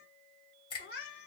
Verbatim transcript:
(no speech)